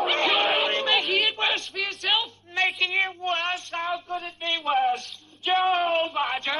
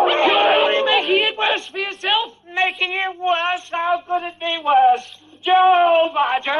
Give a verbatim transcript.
You're making it worse for yourself. Making it worse? How could it be worse? Joe, Joe.